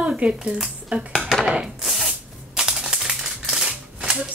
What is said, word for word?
Oh goodness, okay.